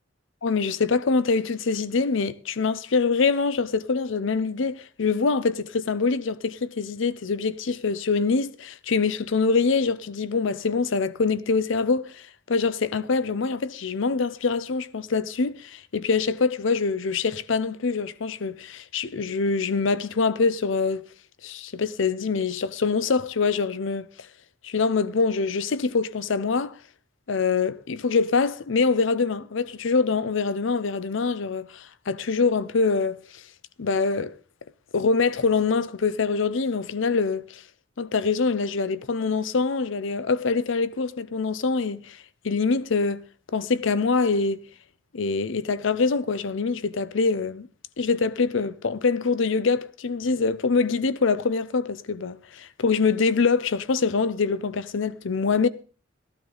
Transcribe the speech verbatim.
Ouais, mais je sais pas comment tu as eu toutes ces idées, mais tu m'inspires vraiment, genre c'est trop bien, j'ai même l'idée, je vois en fait, c'est très symbolique, genre tu écris tes idées, tes objectifs euh, sur une liste, tu les mets sous ton oreiller, genre tu dis bon bah c'est bon, ça va connecter au cerveau. Enfin, genre c'est incroyable, genre moi en fait je manque d'inspiration, je pense là-dessus, et puis à chaque fois tu vois, je, je cherche pas non plus, genre je pense je, je, je, je m'apitoie un peu sur, euh, je sais pas si ça se dit, mais sur, sur mon sort, tu vois, genre je me, je suis là en mode bon, je, je sais qu'il faut que je pense à moi. Euh, il faut que je le fasse, mais on verra demain. En fait, je suis toujours dans on verra demain, on verra demain, genre euh, à toujours un peu euh, bah, euh, remettre au lendemain ce qu'on peut faire aujourd'hui, mais au final, euh, non, t'as raison, et là je vais aller prendre mon encens, je vais aller, hop, aller faire les courses, mettre mon encens et, et limite euh, penser qu'à moi et et et t'as grave raison, quoi. Genre limite, je vais t'appeler euh, je vais t'appeler euh, en pleine cours de yoga pour que tu me dises, euh, pour me guider pour la première fois, parce que bah, pour que je me développe, genre je pense que c'est vraiment du développement personnel de moi-même.